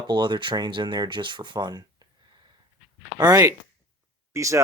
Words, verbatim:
couple other trains in there just for fun. All right. Peace out.